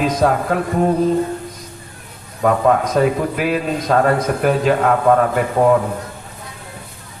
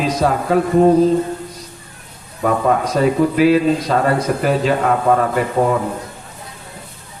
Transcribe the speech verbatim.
Bisa Kelpung, Bapak Saifuddin sareng seteja aparat telepon.